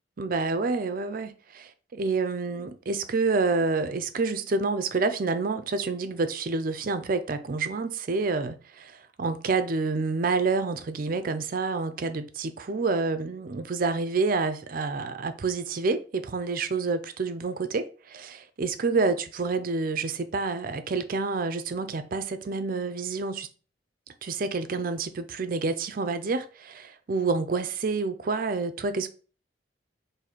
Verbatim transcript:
Bah, ouais, ouais, ouais et hem, est-ce que, heu, est-ce que justement parce que là, finalement, toi, tu me dis que votre philosophie un peu avec ta conjointe, c'est, heu, en cas de «malheur» entre guillemets comme ça, en cas de petits coups, hem, vous arrivez à f à à positiver et prendre les choses, heu, plutôt du bon côté? Est-ce que, heu, tu pourrais de je sais pas, à quelqu'un, heu, justement qui a pas cette même, heu, vision, tu tu sais, quelqu'un d'un petit peu plus négatif, on va dire, ou angoissé ou quoi, heu, toi, qu'est-ce